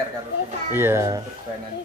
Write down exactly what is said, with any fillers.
Iya.